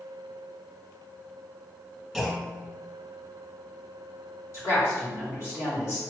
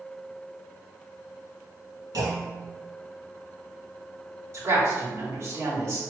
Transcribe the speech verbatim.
Scraps didn't understand this,